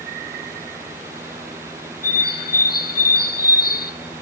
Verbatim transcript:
(no speech)